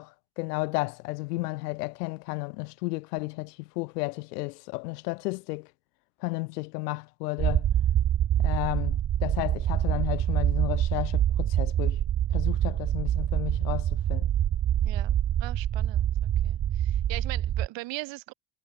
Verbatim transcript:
genau das, also wie man halt erkennen kann, ob eine Studie qualitativ hochwertig ist, ob eine Statistik vernünftig gemacht wurde. Ähm, das heißt, ich hatte dann halt schon mal diesen Rechercheprozess, wo ich versucht habe, das ein bisschen für mich rauszufinden. Ja, ah, spannend, okay. Ja, ich meine, bei, bei mir ist es